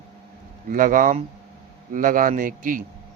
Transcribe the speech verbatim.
लगाम लगाने की।